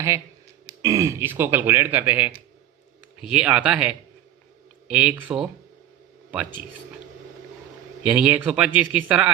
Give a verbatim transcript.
है, इसको कैलकुलेट करते हैं, ये आता है एक सौ पच्चीस, यानी ये एक सौ पच्चीस किस तरह